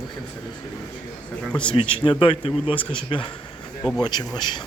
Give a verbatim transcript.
Посвідчення дайте, будь ласка, щоб я побачив ваші.